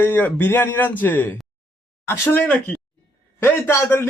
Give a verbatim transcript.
বিরিয়ানি রাঁধছে আসলে নাকি? এই তাড়াতাড়ি